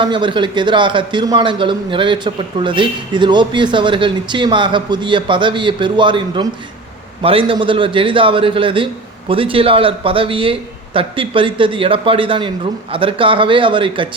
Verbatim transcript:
அவர்களுக்கு எதிராக தீர்மானங்களும் நிறைவேற்றப்பட்டுள்ளது. இதில் ஓபிஎஸ் அவர்கள் நிச்சயமாக புதிய பதவியை பெறுவார் என்றும் மறைந்த முதல்வர் ஜெயலலிதா அவர்களது பொதுச் செயலாளர் பதவியை தட்டி பறித்தது எடப்பாடி தான் என்றும் அதற்காகவே அவரை கட்சி